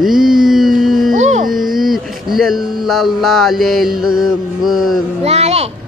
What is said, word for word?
La la la la la la